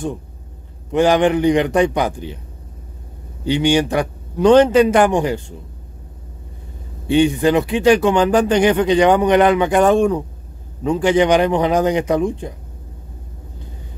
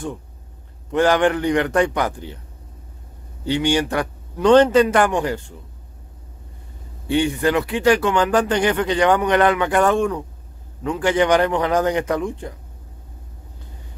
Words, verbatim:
puede haber libertad y patria. Y mientras no entendamos eso, y se nos quita el comandante en jefe que llevamos en el alma cada uno, nunca llevaremos a nada en esta lucha.